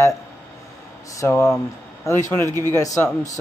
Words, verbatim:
So, um, at least wanted to give you guys something. So